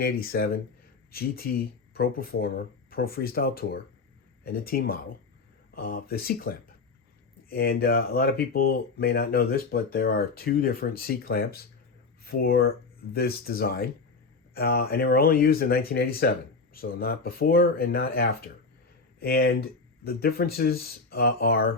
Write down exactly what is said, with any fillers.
eighty-seven G T Pro Performer Pro Freestyle Tour and the team model, uh, the C-clamp. And uh, a lot of people may not know this, but there are two different C-clamps for this design. Uh, and they were only used in nineteen eighty-seven. So not before and not after. And the differences uh, are